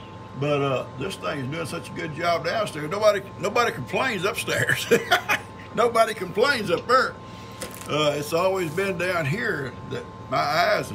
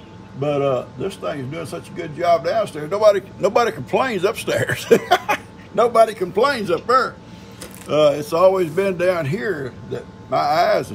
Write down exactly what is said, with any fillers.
But uh, this thing is doing such a good job downstairs. Nobody, nobody complains upstairs. Nobody complains up there. Uh, it's always been down here that my eyes